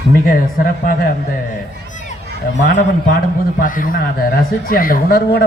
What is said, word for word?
மிக சிறப்பாக அந்த மாணவன் பாடும்போது பார்த்தீங்கன்னா அதை ரசித்து அந்த உணர்வோடு